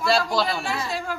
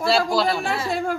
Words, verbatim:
সেইভাবে